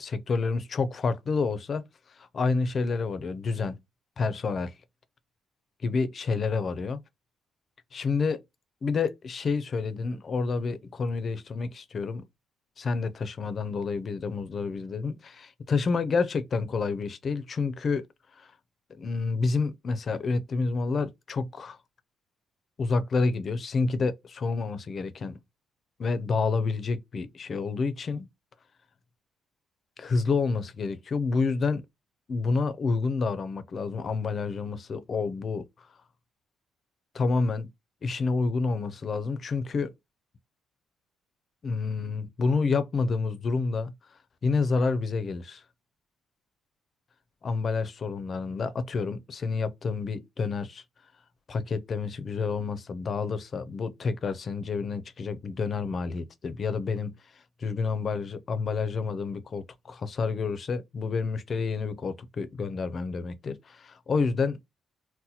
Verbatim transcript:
sektörlerimiz çok farklı da olsa aynı şeylere varıyor. Düzen, personel gibi şeylere varıyor. Şimdi bir de şey söyledin, orada bir konuyu değiştirmek istiyorum. Sen de taşımadan dolayı biz de muzları biz dedin. Taşıma gerçekten kolay bir iş değil. Çünkü m, bizim mesela ürettiğimiz mallar çok uzaklara gidiyor. Sizinki de soğumaması gereken ve dağılabilecek bir şey olduğu için hızlı olması gerekiyor. Bu yüzden buna uygun davranmak lazım. Ambalajlaması, o bu tamamen işine uygun olması lazım. Çünkü Hmm, bunu yapmadığımız durumda yine zarar bize gelir. Ambalaj sorunlarında atıyorum senin yaptığın bir döner paketlemesi güzel olmazsa dağılırsa bu tekrar senin cebinden çıkacak bir döner maliyetidir. Ya da benim düzgün ambalaj, ambalajlamadığım bir koltuk hasar görürse bu benim müşteriye yeni bir koltuk gö- göndermem demektir. O yüzden